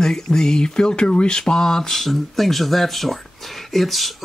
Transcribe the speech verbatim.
the, the filter response and things of that sort. It's